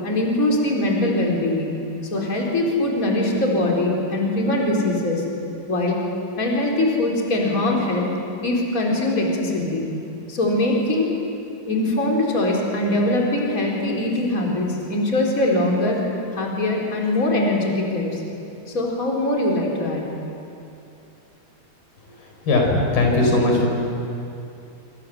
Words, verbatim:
and improves the mental well-being. So healthy food nourish the body and prevent diseases, while unhealthy foods can harm health if consumed excessively. So making informed choice and developing healthy eating habits ensures a longer, happier and more energetic lives. So how more you like to add? Yeah, thank you so much.